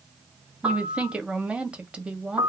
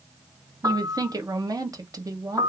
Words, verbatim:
You would think it romantic to be walking.